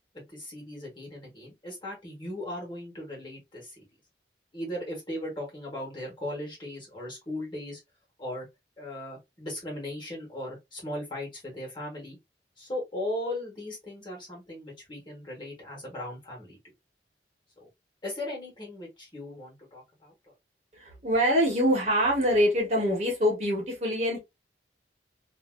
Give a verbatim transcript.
with this series again and again is that you are going to relate this series. Either if they were talking about their college days or school days or uh, discrimination or small fights with their family. So, all these things are something which we can relate as a brown family too. So, is there anything which you want to talk about? Or? Well, you have narrated the movie so beautifully and